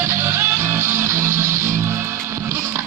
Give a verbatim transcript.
(no speech)